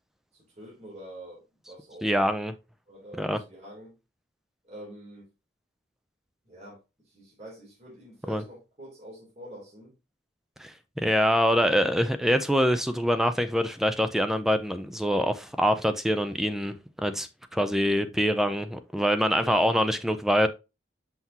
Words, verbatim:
zu töten oder was Zu auch jagen, oder ja. zu jagen. Ähm, ja, ich ich weiß ich würde ihn vielleicht Aber noch kurz außen vor lassen. ja, oder äh, jetzt, wo ich so drüber nachdenke, würde ich vielleicht auch die anderen beiden dann so auf A platzieren und ihn als quasi B-Rang, weil man einfach auch noch nicht genug weiß,